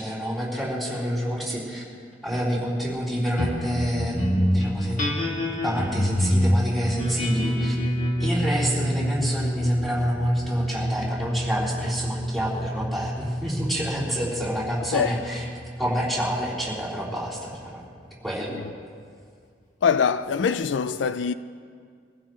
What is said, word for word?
no? Mentre non siano più corsi aveva dei contenuti veramente, diciamo, davanti sensi, tematiche sensibili. Il resto delle canzoni mi sembravano molto, cioè dai, parliamoci chiaro, Espresso Macchiato, che roba è, cioè nel senso una canzone commerciale, eccetera, però basta, cioè, è quello. Guarda, a me ci sono stati